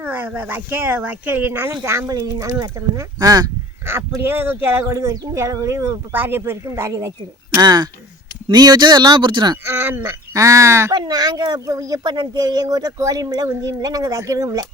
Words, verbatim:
வைக்க வைக்கலினாலும் சாம்பல் இல்லைனாலும் வச்சோம்னா அப்படியே சில கொடி வரைக்கும் சில கொடி பாரிய போயிருக்கும் பாரிய வச்சிடும். நீ வச்சது எல்லாம் பிடிச்சிடும். ஆமாம். இப்போ நாங்கள் இப்போ இப்போ நான் எங்கள் வீட்டில் கோழியும் இல்லை உந்தியும் இல்லை நாங்கள் வைக்கிறதும் இல்லை.